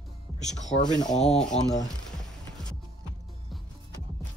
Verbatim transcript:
There's carbon all on the